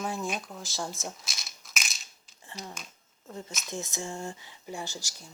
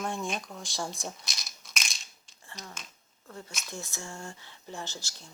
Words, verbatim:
Немає ніякого шансу випасти з пляшечки.